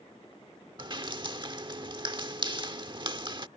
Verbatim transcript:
(no speech)